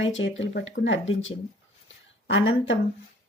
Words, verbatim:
చేతులు పట్టుకుని అర్థించింది. అనంతం